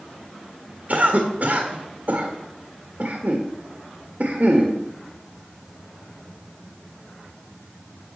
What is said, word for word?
Hmm.